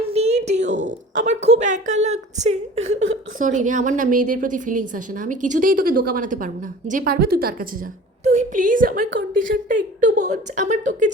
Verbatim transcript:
Need you, আমার খুব একা লাগছে। সরি রে, আমার না মেয়েদের প্রতি ফিলিংস আসে না, আমি কিছুতেই তোকে ধোকা বানাতে পারবো না, যে পারবে তুই তার কাছে যা। তুই প্লিজ আমার কন্ডিশনটা একটু বোঝ, আমার তোকে